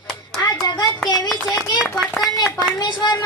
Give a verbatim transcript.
આ જગત કેવી છે કે પતંગને પરમેશ્વર